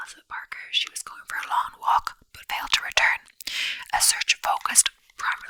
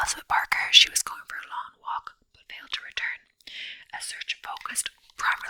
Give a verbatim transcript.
As with Parker, she was going for a long walk, but failed to return. A search focused primarily